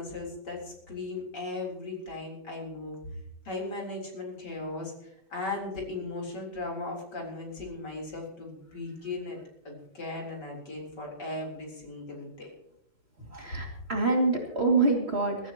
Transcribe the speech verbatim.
muscles that scream every time I move, time management chaos, and the emotional drama of convincing myself to begin it again and again for every single day. And oh my god,